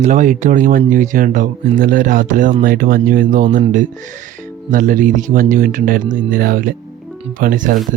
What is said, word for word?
ഇന്നലെ വൈകിട്ട് തുടങ്ങി മഞ്ഞ് വീഴ്ച ഉണ്ടാവും. ഇന്നലെ രാത്രി നന്നായിട്ട് മഞ്ഞ് വീഴുന്ന തോന്നുന്നുണ്ട്. നല്ല രീതിക്ക് മഞ്ഞ് വീണിട്ടുണ്ടായിരുന്നു ഇന്ന് രാവിലെ പണി സ്ഥലത്ത്.